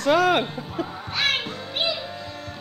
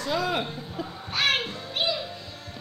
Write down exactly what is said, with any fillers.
Sir!